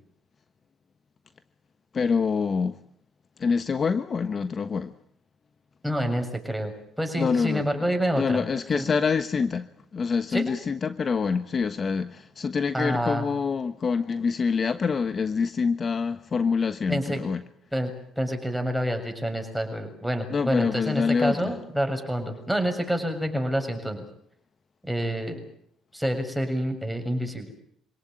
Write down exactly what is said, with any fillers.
Pero, ¿en este juego o en otro juego? No, en este creo. Pues No, sí, no, sin no. embargo, dime No, no, otra. es que esta era distinta. O sea, esta es ¿Sí? distinta, pero bueno, sí, o sea, esto tiene que ver Ah, como con invisibilidad, pero es distinta formulación, pero pensé, bueno. pe- pensé que ya me lo habías dicho en esta juego. Bueno, No, bueno, pero entonces pues en este dale otra. caso la respondo. No, en este caso dejémosla así entonces. Eh, ser ser in- eh, invisible.